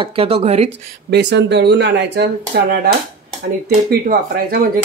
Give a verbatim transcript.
शक्यतो घरीच बेसन दळून आणायचं चणा डाळ आणि ते पीठ वापरायचं म्हणजे